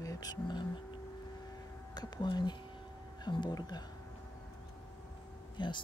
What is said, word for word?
Wieczny mamy kapłani Hamburga. Jasne.